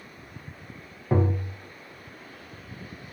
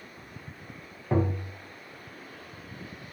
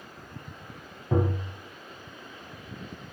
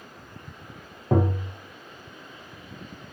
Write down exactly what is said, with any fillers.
(no speech)